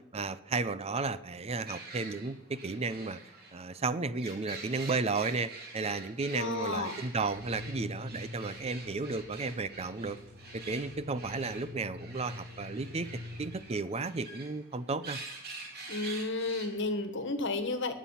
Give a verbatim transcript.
Và thay vào đó là phải, a, học thêm những cái kỹ năng mà, ờ, sống nè, ví dụ như là kỹ năng bơi lội nè, hay là những kỹ năng, gọi là, Ờ. sinh tồn hay là cái gì đó để cho mà các em hiểu được và các em hoạt động được. Thì, kiểu như, chứ không phải là lúc nào cũng lo học, ờ, lý thuyết nè, kiến thức nhiều quá thì cũng không tốt đâu. Ừm, mình cũng thấy như vậy.